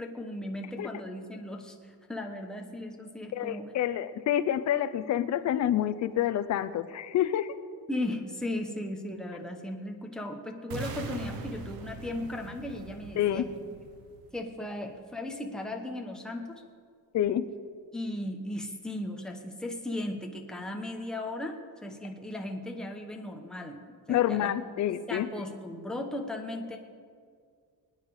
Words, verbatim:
como mi mente cuando dicen los, la verdad, sí, eso sí es como... El, sí, siempre el epicentro es en el municipio de Los Santos. Sí, sí, sí, sí, la verdad, siempre he escuchado, pues tuve la oportunidad, porque yo tuve una tía en Bucaramanga y ella me decía sí. que fue, fue a visitar a alguien en Los Santos. Sí. Y, y sí, o sea, sí se siente que cada media hora se siente, y la gente ya vive normal. O sea, normal, sí. Se sí. acostumbró totalmente